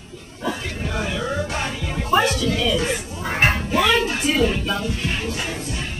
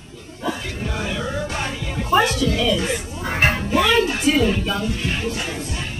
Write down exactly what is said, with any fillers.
Question is, why do young people drink?